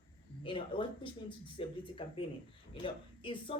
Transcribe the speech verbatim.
you know, which means disability campaigning, you know, is some